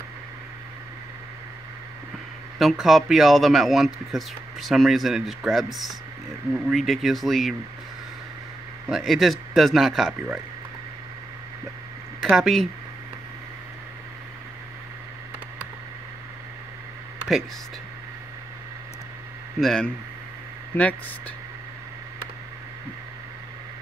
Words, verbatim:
Don't copy all of them at once, because for some reason it just grabs ridiculously. Like, it just does not copyright. Copy. Paste. Then next.